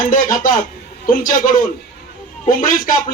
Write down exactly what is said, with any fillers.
अंडे खातात तुमच्याकडून, कोंबडीच कापली